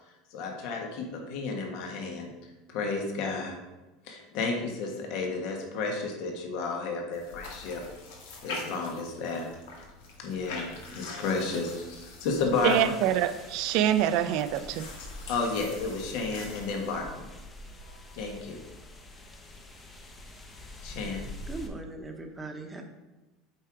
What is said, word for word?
So I try to keep a pen in my hand. Praise God. Thank you, Sister Ada. That's precious that you all have that friendship as long as that. Yeah, it's precious. Sister Barbara. Shan had, a, Shan had her hand up too. Oh, yeah, it was Shan and then Barbara. Thank you. Shan. Good morning, everybody.